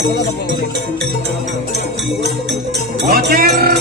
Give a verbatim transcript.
Hotel